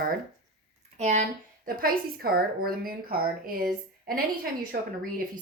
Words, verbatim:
card. And the Pisces card, or the Moon card, is, and anytime you show up in a read, if you